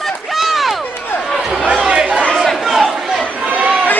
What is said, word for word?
Let's go!